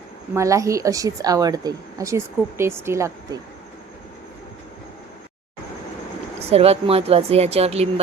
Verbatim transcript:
मलाही अशीच आवडते, अशीच खूप टेस्टी लागते. सर्वात महत्त्वाचं ह्याच्यावर लिंबा